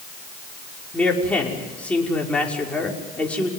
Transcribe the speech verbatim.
Mere panic seemed to have mastered her, and she was